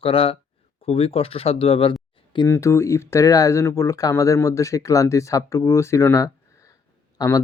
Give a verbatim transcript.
করা খুবই কষ্টসাধ্য ব্যাপার, কিন্তু ইফতারের আয়োজন উপলক্ষে আমাদের মধ্যে সেই ক্লান্তির ছাপটুকুও ছিল না। আমাদের